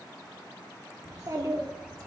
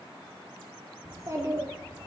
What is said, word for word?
Aduh.